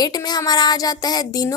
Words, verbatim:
date में हमारा आ जाता है दिनों